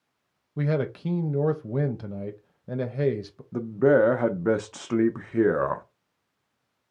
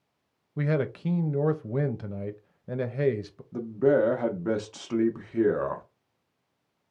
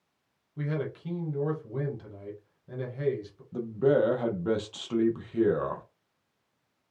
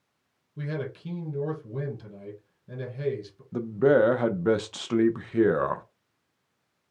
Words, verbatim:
We had a keen north wind tonight and a haze. The bear had best sleep here.